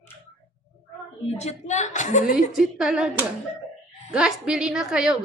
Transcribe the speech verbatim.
Legit nga. Legit talaga. Guys, bili na kayo.